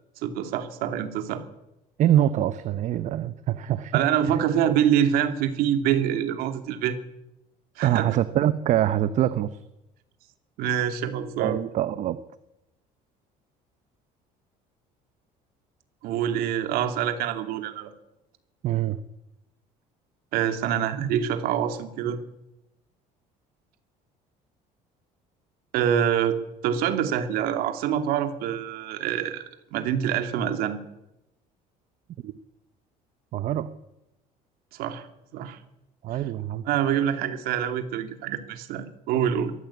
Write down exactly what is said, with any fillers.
تصدق صح صح، انت صح. ايه النقطة اصلا ايه ده؟ انا انا بفكر فيها بالليل، فاهم، في في ب، نقطة الب. انا حسبت لك حسبت لك نص. ماشي يعني خلصان. انت قربت. قول ايه، اه اسالك انا، ده دوري انا بقى. امم آه، استنى انا هديك شوية عواصم كده. آه، طب السؤال ده سهل، عاصمة تعرف بمدينة الألف مأذنة. القاهرة. صح صح. ايوه يا عم. أنا بجيب لك حاجة سهلة وأنت بتجيب حاجات مش سهلة، قول قول.